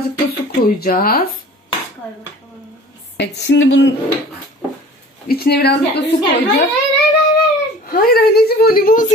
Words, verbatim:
Azıcık da su koyacağız. Evet, şimdi bunun içine birazcık da su koyacağız. Hayır, hayır, hayır. Hayır anneciğim, o limon